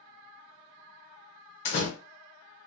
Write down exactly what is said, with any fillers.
(no speech)